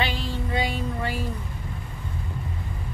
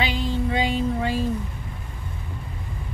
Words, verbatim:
Rain, rain, rain.